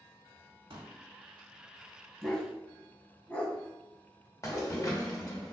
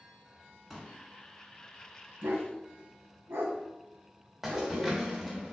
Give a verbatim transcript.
(no speech)